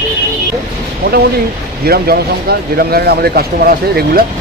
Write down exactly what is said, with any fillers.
মোটামুটি যেরকম জনসংখ্যা যেরকম ধরনের আমাদের কাস্টমার আসে রেগুলার